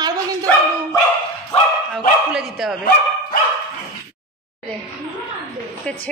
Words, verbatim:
মারবো কিন্তু খুলে দিতে হবে।